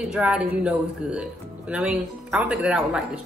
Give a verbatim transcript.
It's dried and you know it's good. You know what I mean? I don't think that I would like this.